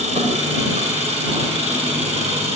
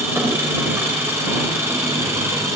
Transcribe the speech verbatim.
(no speech)